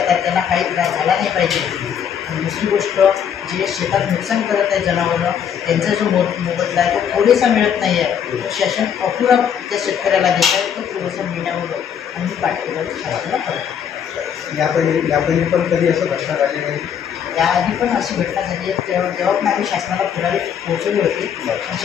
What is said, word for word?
तर त्यांना काही त्रास झाला नाही पाहिजे. आणि दुसरी गोष्ट, जे शेतात नुकसान करत आहे जनावरं, त्यांचा जो मो मोबदला आहे तो पुरेसा मिळत नाही आहे. शासन अपुरा त्या शेतकऱ्याला देत आहे, तो पुरेसा मिळण्यावर आम्ही पाठपुरावा शासनाला करतो. यापैकी यापैकी पण कधी असं घटना झाली नाही? याआधी पण अशी घटना झाली आहे, तेव्हा तेव्हा पण आम्ही शासनाला पुरावे पोहोचवले होते.